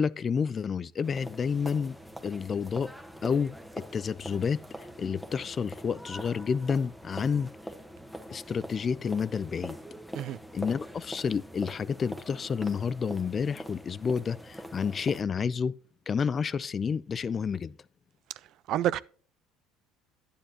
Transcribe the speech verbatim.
لك remove the noise، ابعد دايما الضوضاء او التذبذبات اللي بتحصل في وقت صغير جدا عن استراتيجية المدى البعيد. مهم. ان انا افصل الحاجات اللي بتحصل النهاردة وامبارح والاسبوع ده عن شيء انا عايزه كمان عشر سنين، ده شيء مهم جدا. عندك